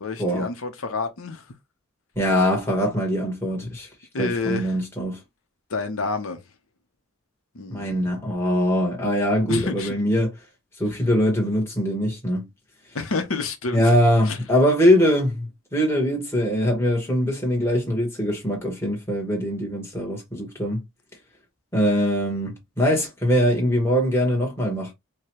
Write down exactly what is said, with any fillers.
Soll ich die Boah. Antwort verraten? Ja, verrat mal die Antwort. Ich, ich glaube, ich komme Äh, da nicht drauf. Dein Name. Hm. Mein Na Oh, ah ja, gut, aber bei mir, so viele Leute benutzen den nicht, ne? Stimmt. Ja, aber wilde, wilde Rätsel, ey. Hatten wir ja schon ein bisschen den gleichen Rätselgeschmack auf jeden Fall bei denen, die wir uns da rausgesucht haben. Ähm, nice, können wir ja irgendwie morgen gerne nochmal machen.